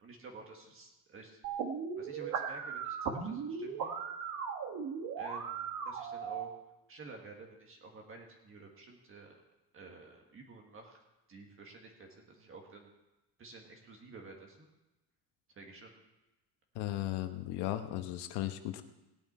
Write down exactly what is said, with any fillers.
Und ich glaube auch, dass es echt was ich auch jetzt merke, wenn ich jetzt öfters ins Gym gehe, ähm, dass ich dann auch schneller werde, wenn ich auch mal Beine trainiere oder bestimmte, äh, Übungen mache, die für Schnelligkeit sind, dass ich auch dann bisschen explosiver werde, weißt du? Das merke ich schon. Ähm, ja, also das kann ich gut.